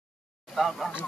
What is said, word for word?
Tama.